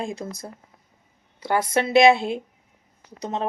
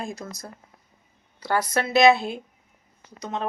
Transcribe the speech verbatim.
आहे तुमचं. तर आज संडे आहे, तुम्हाला